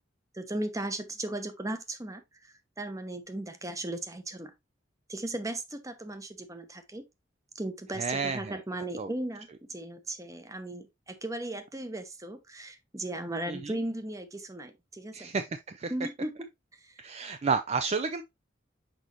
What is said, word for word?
তো তুমি তার সাথে যোগাযোগ রাখছো না, তার মানে তুমি তাকে আসলে চাইছো না। ঠিক আছে? ব্যস্ততা তো মানুষের জীবনে থাকেই। কিন্তু ব্যস্ততা হ্যাঁ, হ্যাঁ। থাকার তা মানে তো এই না অবশ্যই। যে হচ্ছে আমি একেবারেই এতই ব্যস্ত যে আমার আর হুম, হুম। ড্রিম দুনিয়ায় কিছু নাই। ঠিক আছে? না আসলে কিন